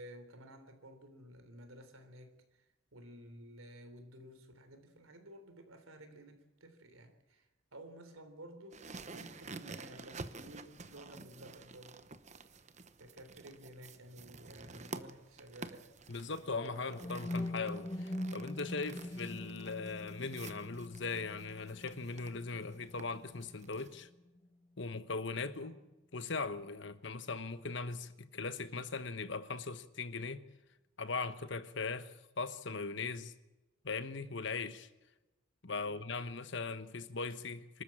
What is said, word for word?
وكمان عندك برضو المدرسة هناك وال- والدروس والحاجات دي، فالحاجات دي برضو بيبقى فيها رجل هناك بتفرق يعني. أو مثلا برضو آه، الواحد بالذات برضو كان في رجل هناك يعني، آه، الواحد شغال يعني. بالظبط، اهم حاجه تختار مكان حيوي. طب انت شايف المنيو نعمله ازاي؟ يعني انا شايف المنيو لازم يبقى فيه طبعا اسم السندوتش ومكوناته وسعره. يعني احنا مثلا ممكن نعمل الكلاسيك مثلا ان يبقى بخمسة وستين جنيه، عبارة عن قطعة فراخ، خس، مايونيز، فاهمني، والعيش بقى. ونعمل مثلا في سبايسي، في